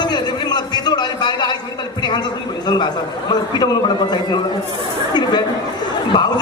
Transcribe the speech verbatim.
फेरि मलाई पेचोड अहिले बाहिर आइसक्यो तैँले पिठी खान्छस् पनि भनिसक्नु भएको छ मलाई पिटाउनुबाट बचाइदिनु किन भाउ